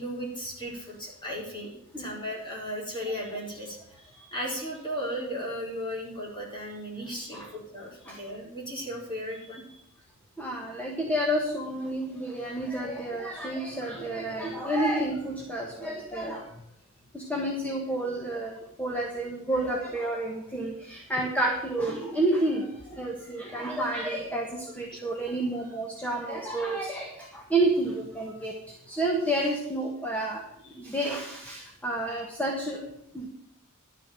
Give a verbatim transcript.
do with street foods. I feel somewhere uh, it's very adventurous. As you told, uh, you are in Kolkata and many street foods are there. Which is your favorite one? Ah, like there are so many biryanis are there, sweets are there, and anything fuchkas was there. Puchka makes you whole, uh, whole as a whole up or anything, and katlu, anything else you can find it as a street roll, any momos, jamins, rolls, anything you can get. So there is no, uh, they, uh, such